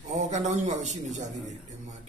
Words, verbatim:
Oh, can only have seen each other.